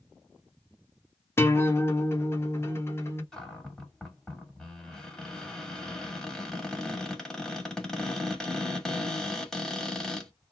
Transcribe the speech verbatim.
(no speech)